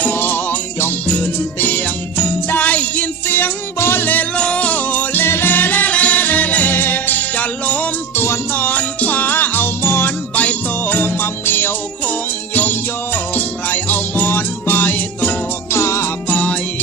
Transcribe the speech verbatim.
ทองย่องขึ้นเตียงได้ยินเสียงโบเลโลเลเลเลเลเลเลจะล้มตัวนอนคว้าเอาหมอนใบโตมาเมียวคงยงโยกใครเอาหมอนใบโต